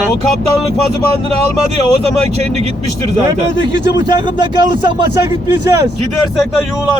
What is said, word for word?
O kaptanlık pası bandını almadı ya, o zaman kendi gitmiştir zaten. Mehmet ikinci bu takımda kalırsak maça gitmeyeceğiz. Gidersek de yuğular.